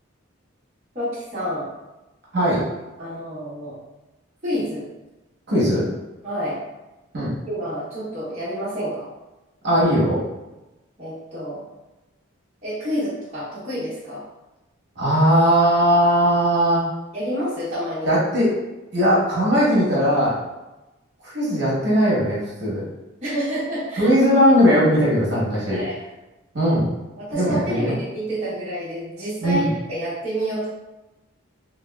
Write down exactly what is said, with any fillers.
ロキさん、はい。あのークイズ、クイズ。はい。うん。今、ちょっとやりませんか？あ、いいよ。えっと、え、クイズとか得意ですか？あやりますたまー、やに。って、いや、考えてみたら、クイズやってないよね、普通。クイズ番組はよく見たけどさ、昔。ね、うん。で私もテレビもやってみよで見てたぐらいで、実う。う際なんん。かやってみようと。